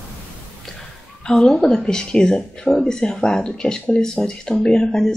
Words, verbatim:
Ao longo da pesquisa, foi observado que as coleções estão bem organizadas.